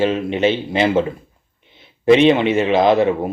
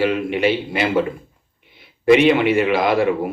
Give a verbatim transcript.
நிலை மேம்படும். பெரிய மனிதர்கள் ஆதரவும்